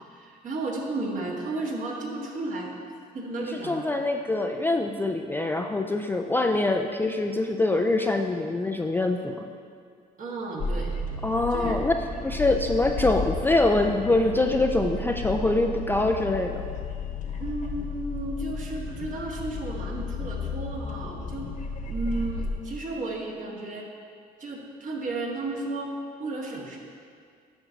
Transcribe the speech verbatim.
然后我就不明白他为什么要这么出来，是种在那个院子里面，然后就是外面平时就是都有日晒雨淋的那种院子吗？嗯，对，就哦，那是不是什么种子有问题，或者是就这个种子它成活率不高之类的？嗯，就是不知道是不是我哪里出了错啊？就嗯，其实我也感觉，就看别人他们说为了省事，